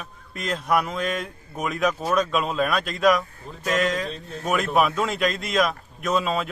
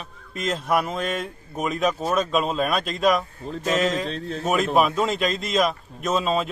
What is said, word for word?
ਵੀ ਸਾਨੂੰ ਇਹ ਗੋਲੀ ਦਾ ਕੋੜ ਗਲੋਂ ਲੈਣਾ ਚਾਹੀਦਾ ਤੇ ਗੋਲੀ ਬੰਦ ਹੋਣੀ ਚਾਹੀਦੀ ਆ। ਜੋ ਨੌਜਵਾਨ